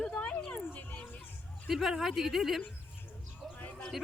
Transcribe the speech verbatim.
Bu daha eğlenceliymiş. Dilber haydi gidelim.